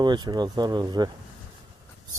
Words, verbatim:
Вечора, зараз вже